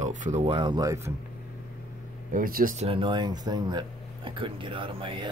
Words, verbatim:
out for the wildlife, and it was just an annoying thing that I couldn't get out of my head.